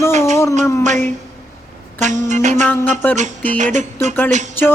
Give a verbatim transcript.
നമ്മை കണ്ണിമാങ്ങ പെറുക്കിയെടുത്തു കളിച്ചോ.